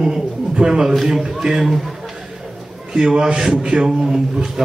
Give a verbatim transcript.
Um poemazinho pequeno que eu acho que é um dos